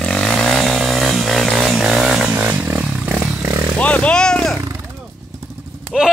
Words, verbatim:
Bora, bora!